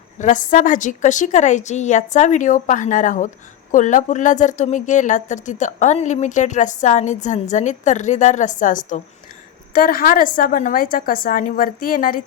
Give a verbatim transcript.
रस्सा भाजी कशी करायची याचा व्हिडिओ पाहणार आहोत। कोल्हापूरला जर तुम्ही गेलात तर तिथं अनलिमिटेड रस्सा आणि झणझणीत तर्रीदार रस्सा असतो। तर हा रस्सा बनवायचा कसा आणि वरती येणारी